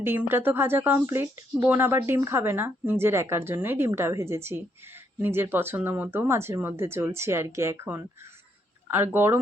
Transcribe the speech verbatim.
ডিমটা তো ভাজা কমপ্লিট। বোন আবার ডিম খাবে না, নিজের একার জন্যই ডিমটা ভেজেছি। নিজের পছন্দ মতো মাঝের মধ্যে চলছি আর কি এখন। আর গরম